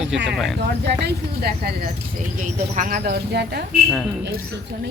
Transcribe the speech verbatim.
যেতে পারে। দরজাটাই শুধু দেখা যাচ্ছে, এই যে এই তো ভাঙা দরজাটা, এর পিছনে